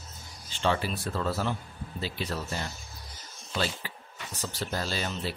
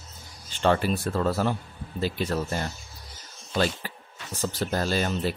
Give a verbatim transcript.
Starting से थोड़ा सा ना देख के चलते हैं। लाइक सबसे पहले हम देख